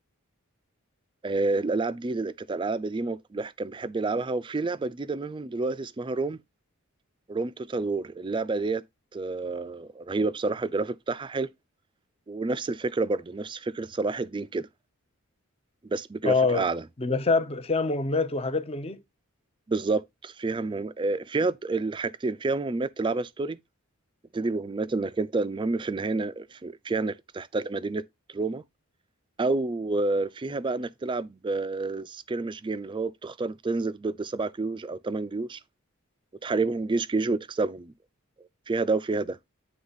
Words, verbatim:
آه، الالعاب دي كانت العاب قديمه الواحد كان بيحب يلعبها، وفي لعبه جديده منهم دلوقتي اسمها روم. روم توتال وور اللعبه ديت آه، رهيبه بصراحه، الجرافيك بتاعها حلو، ونفس الفكره برضو، نفس فكره صلاح الدين كده، بس بجرافيك اه، اعلى. بيبقى فيها فيها مهمات وحاجات من دي. بالظبط، فيها مهم... آه، فيها الحاجتين، فيها مهمات تلعبها ستوري، تبتدي بمهمات انك انت المهم في النهايه في- فيها انك بتحتل مدينه روما، او آه، فيها بقى انك تلعب سكيرمش جيم، اللي هو بتختار تنزل ضد سبع جيوش او ثمان جيوش، وتحاربهم جيش جيش وتكسبهم. فيها ده وفيها ده.